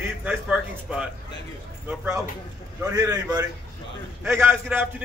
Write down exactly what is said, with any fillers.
Nice parking spot. Thank you. No problem. Don't hit anybody. Hey guys, good afternoon.